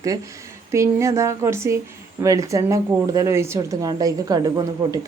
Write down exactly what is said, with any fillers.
പിന്നെ അതാ കുറച്ച് വെളിച്ചെണ്ണ കൂടുതൽ ഒഴിച്ചു കൊടുത്ത് കണ്ട് അതിക്ക് കടുകൊന്ന് പൊട്ടി